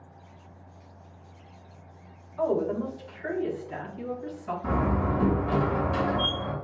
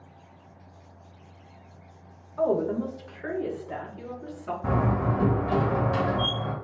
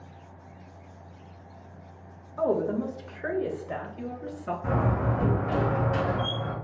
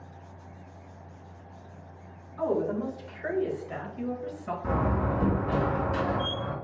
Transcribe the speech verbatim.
Oh, the most curious staff you ever saw.